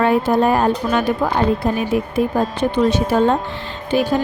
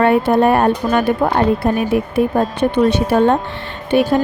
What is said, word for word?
কড়াই তলায় আলপনা দেব। আর এখানে দেখতেই পাচ্ছ তুলসী তলা। তো এখানে